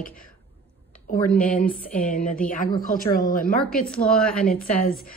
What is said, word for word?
ordinance in the agricultural and markets law, and it says